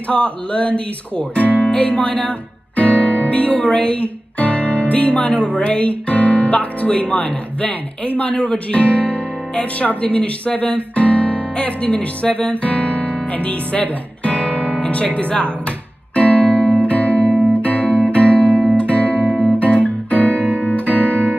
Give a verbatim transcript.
thought, learn these chords. A minor, B over A, D minor over A, back to A minor. Then A minor over G, F sharp diminished seventh, F diminished seventh, and E seven. And check this out.